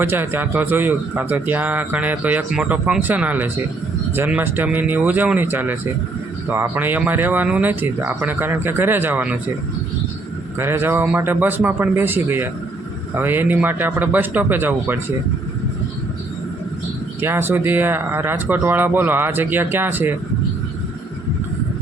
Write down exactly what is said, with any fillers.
પહોંચ્યા ત્યાં તો જોયું કાં તો ત્યાં કણે તો એક મોટો ફંક્શન હાલે છે, જન્માષ્ટમીની ઉજવણી ચાલે છે. તો આપણે એમાં રહેવાનું નથી, આપણે કારણ કે ઘરે જવાનું છે. ઘરે જવા માટે બસમાં પણ બેસી ગયા. હવે એની માટે આપણે બસ સ્ટોપે જવું પડશે. ત્યાં સુધી આ રાજકોટવાળા બોલો આ જગ્યા ક્યાં છે?